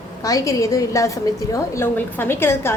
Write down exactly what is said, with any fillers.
காய்கறி எதுவும் இல்லாத சமயத்திலோ இல்லை உங்களுக்கு சமைக்கிறதுக்கு